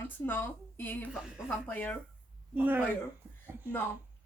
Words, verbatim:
No i Vampire. Vampire. No.